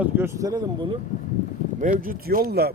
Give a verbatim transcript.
Gösterelim bunu. Mevcut yolla